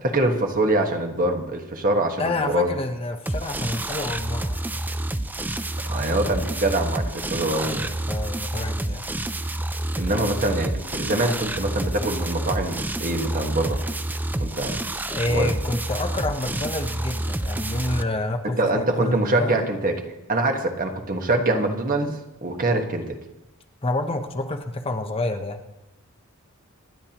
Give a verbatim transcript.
فاكر الفاصوليا عشان الضرب، الفشار عشان لا انا فاكر الحوار. الفشار عشان الحلوة والمرة. يعني هو كان جدع معاك في الشغل أوي. اه حاجة كده. انما مثلا يعني زمان كنت مثلا بتاكل من مطاعم ايه مثلا بره، كنت إيه كنت أكره ماكدونالدز جدا يعني بدون نقص انت انت كنت بدون مشجع كنتاكي، انا عكسك، انا كنت مشجع ماكدونالدز وكاره كنتاكي. أنا برضه ما كنتش باكل كنتاكي وأنا صغير يعني.